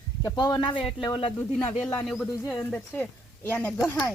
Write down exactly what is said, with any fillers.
કે પવન આવે એટલે ઓલા દૂધીના વેલા ને એવું બધું જે અંદર છે એને ગહાય